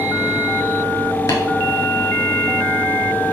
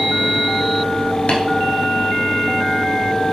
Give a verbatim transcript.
(no speech)